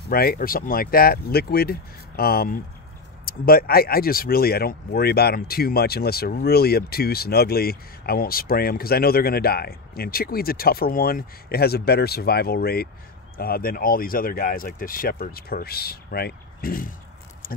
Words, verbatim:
right? Or something like that, liquid. Um, but I, I just really, I don't worry about them too much unless they're really obtuse and ugly. I won't spray them because I know they're going to die. And chickweed's a tougher one. It has a better survival rate uh, than all these other guys like this shepherd's purse, right?